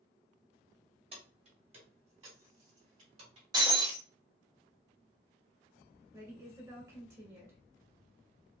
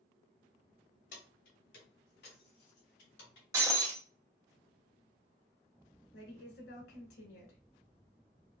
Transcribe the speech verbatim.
Lady Isabel continued.